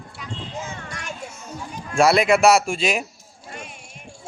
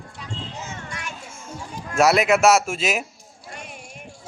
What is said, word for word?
झाले का दहा तुझे?